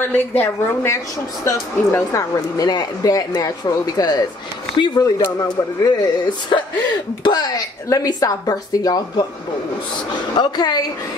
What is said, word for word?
That real natural stuff, even though it's not really that, that natural because we really don't know what it is. But let me stop bursting y'all bubbles, okay?